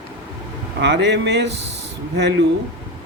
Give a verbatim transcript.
R M S value